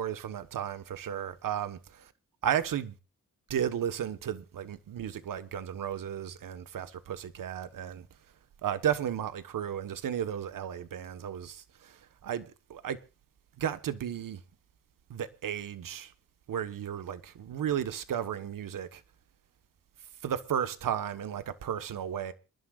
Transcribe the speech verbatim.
stories from that time for sure. Um, I actually did listen to like music like Guns N' Roses and Faster Pussycat and uh, definitely Motley Crue and just any of those L A bands. I was, I, I got to be the age where you're like really discovering music for the first time in like a personal way.